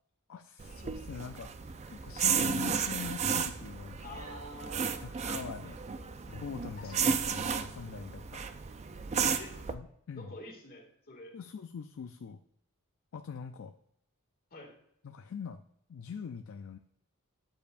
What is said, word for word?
あ、そうですね、なんか自然とハワイボートみたいなの遊んだりとか。うん。なんかいいっすね、それ。そうそうそうそう。あとなんか、はい。なんか変な銃みたいな